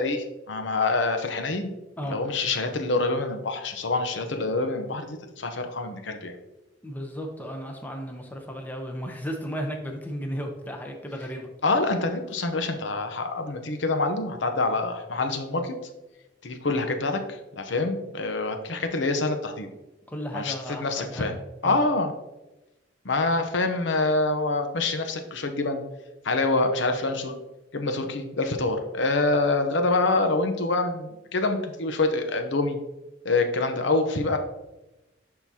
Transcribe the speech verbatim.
ايه مع مع- في الحنين، اللي هو اه، مش الشاليهات اللي قريبه من البحر، عشان طبعا الشاليهات اللي قريبه من البحر دي تدفع فيها رقم ابن كلب يعني. بالظبط. اه، انا اسمع ان مصاريفها غاليه قوي. ازازه الميه هناك ب ميتين جنيه وبتاع، حاجات كده غريبه. اه لا انت هتجيب، بص يا باشا، انت ه- قبل ما تيجي كده يا معلم هتعدي على محل سوبر ماركت، تجيب كل الحاجات بتاعتك، لا فاهم، آه، هتجيب الحاجات اللي هي سهله التحضير، كل حاجه مش هتسيب نفسك احتاجها. فاهم اه. اه. ما فاهم، آه، تمشي نفسك شويه جبن، حلاوه، مش عارف لانشون، جبنه تركي، ده الفطار. آه الغدا بقى لو انتوا بقى كده ممكن تجيبوا شويه اندومي، آه الكلام ده، او في بقى